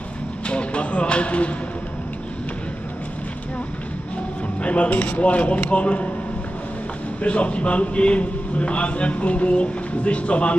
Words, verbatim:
So, Klappe halten. Ja. Einmal links vor herumkommen. Bis auf die Wand gehen, zu dem A S F-Logo, Gesicht zur Wand.